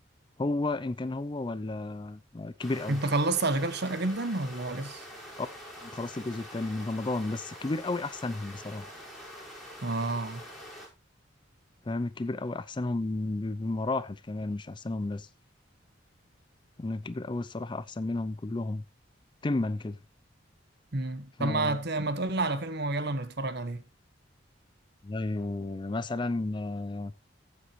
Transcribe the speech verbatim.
هو إن كان هو ولا كبير قوي. انت خلصت اشغال شقة جدا ولا لسه؟ اه، خلصت الجزء التاني من رمضان، بس كبير قوي أحسنهم بصراحة. اه. فاهم، الكبير قوي أحسنهم ب- بمراحل كمان، مش أحسنهم بس. إن الكبير قوي الصراحة أحسن منهم كلهم تما كده. مم. طب ما ف ت... ما تقول لي على فيلم ويلا نتفرج عليه. والله مثلا